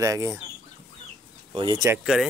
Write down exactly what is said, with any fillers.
रह गए हैं और ये चेक करें